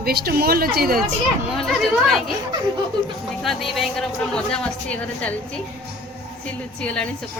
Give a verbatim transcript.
ବିଷ୍ଟୁ ମୋ ଲୁଚେଇ ଦଉଛି ମୋ ଲୁଚଉଛି କାହିଁକି ଦେଖ ଦି ଭାଇଙ୍କର ପୁରା ମଜା ମସ୍ତି ଘରେ ଚାଲିଛି। ସେ ଲୁଚି ଗଲାଣି ସେପଟେ।